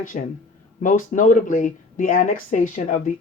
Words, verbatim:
expansion, most notably the annexation of the